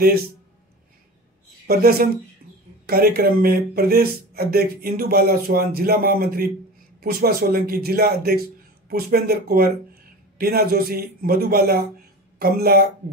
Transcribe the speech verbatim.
देश प्रदर्शन कार्यक्रम में प्रदेश अध्यक्ष इंदु बाला चौहान, जिला महामंत्री पुष्पा सोलंकी, जिला अध्यक्ष पुष्पेंद्र कुंवर, टीना जोशी, मधुबाला, कमला